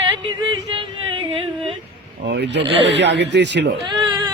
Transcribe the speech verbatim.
ও এই জটিলতা কি আগে থেকে ছিল?